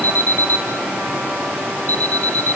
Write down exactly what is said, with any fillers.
(no speech)